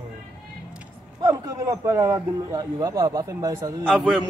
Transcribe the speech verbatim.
Femme que me parle là de il va pas pas faire mal ça.